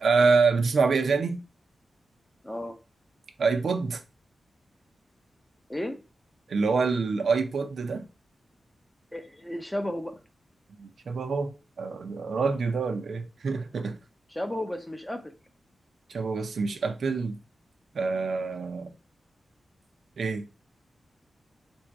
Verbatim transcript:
آه بتسمع بيه اغاني؟ اه. ايبود؟ ايه؟ اللي هو الايبود ده؟ إيه- شبهه بقى. شبهه آه، راديو ده ولا ايه؟ شبهه بس مش ابل. شبهه بس مش ابل. آه ايه؟